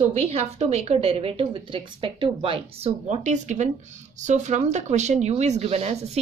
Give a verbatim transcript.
So we have to make a derivative with respect to y. So what is given? So from the question, u is given as c